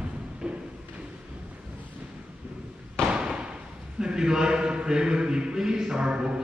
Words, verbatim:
If you'd like to pray with me, please, our